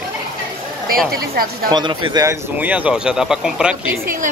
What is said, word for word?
Bem ó, utilizados. Quando não fizer as unhas, ó, já dá pra comprar aqui.